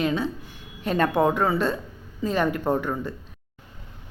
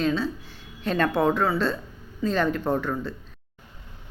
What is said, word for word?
Henna പൗഡറുണ്ട്, Neelambari പൗഡറുണ്ട്.